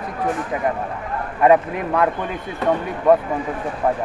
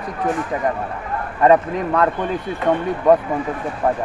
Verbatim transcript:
चौलीस টাকা ভাড়া আর আপনি মার্কোলিস সম্বলি বাস কাউন্টার के पास